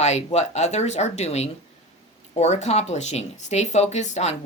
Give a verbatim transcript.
by what others are doing or accomplishing. Stay focused on